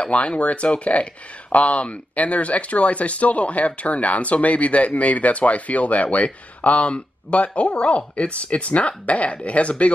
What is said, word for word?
line where it's okay. Um, and there's extra lights I still don't have turned on, so maybe that maybe that's why I feel that way. Um, but overall, it's it's not bad. It has a big